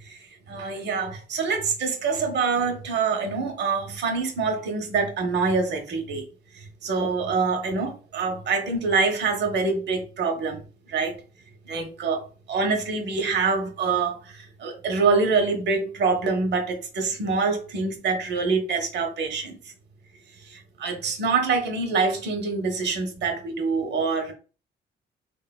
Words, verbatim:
Uh, yeah, so let's discuss about uh, you know uh, funny small things that annoy us every day. So uh, you know, uh, I think life has a very big problem, right? Like uh, honestly, we have a, a really really big problem, but it's the small things that really test our patience. It's not like any life changing decisions that we do or